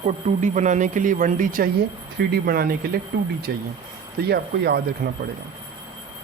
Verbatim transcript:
को to D बनाने के लिए वन डी चाहिए, थ्री डी बनाने के लिए टू डी चाहिए। तो ये आपको याद रखना पड़ेगा।